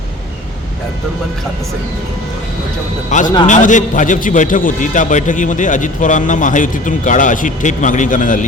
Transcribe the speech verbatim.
आज पुण्यामध्ये एक भाजपची बैठक होती. त्या बैठकीमध्ये अजित पवारांना महायुतीतून काढा अशी थेट मागणी करण्यात आली.